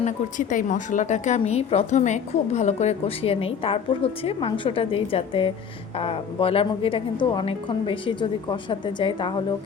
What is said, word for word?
রান্না করছি, তাই মশলাটাকে আমি প্রথমে খুব ভালো করে কষিয়ে নেই, তারপর হচ্ছে মাংসটা দিই, যাতে ব্রয়লার মুরগিটা কিন্তু অনেকক্ষণ বেশি যদি কষাতে যাই তাহলেও